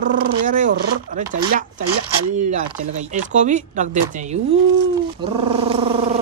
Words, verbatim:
अरे अरे चल जा चल जा, चल गई, इसको भी रख देते हैं।